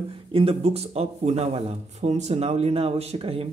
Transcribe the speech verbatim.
In the books of Poonawalla फर्मचं नाव लिहिणं आवश्यक आहे.